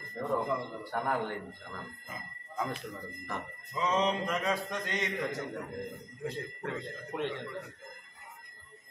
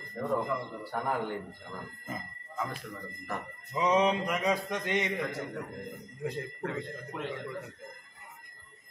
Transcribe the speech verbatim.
ఓం జగస్తశీల